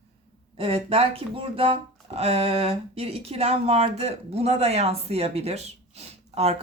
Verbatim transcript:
Evet, belki burada e, bir ikilem vardı. Buna da yansıyabilir. Arka